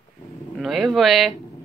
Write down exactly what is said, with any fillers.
Ну и вы.